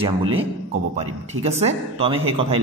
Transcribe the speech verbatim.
বুলি ক'ব পাৰিম ঠিক আছে তো আমি সেই কথা